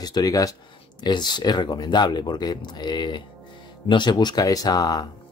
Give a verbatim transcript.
históricas es, es recomendable porque eh, no se busca esa,